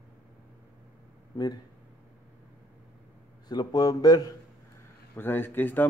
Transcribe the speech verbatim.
Mire, si lo pueden ver, pues ahí es que está